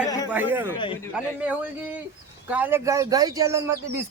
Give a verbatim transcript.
અને મેહુલજી કાલે ગઈ ચેનલ માંથી